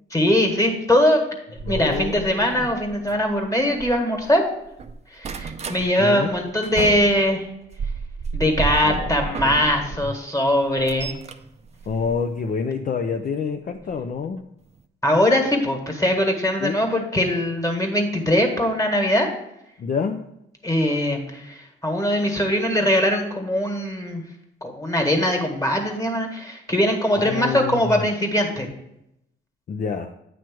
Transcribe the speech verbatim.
Sí, sí, todo. Mira, fin de semana o fin de semana por medio que iba a almorzar, me llevaba un montón de, de cartas, mazos, sobre. Oh, qué buena. ¿Y todavía tiene carta o no? Ahora sí, pues empecé a coleccionar de ¿Sí? nuevo porque el dos mil veintitrés, para una Navidad, ¿Ya? eh, a uno de mis sobrinos le regalaron como un, como una arena de combate, se llama, que vienen como tres mazos como para Ah, principiantes. ya.